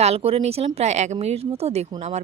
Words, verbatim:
লাল করে নিয়েছিলাম প্রায় এক মিনিট মতো। দেখুন আমার